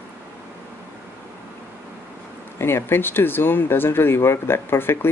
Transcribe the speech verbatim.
And yeah, pinch to zoom doesn't really work that perfectly.